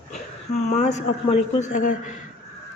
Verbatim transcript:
Mass of molecules agar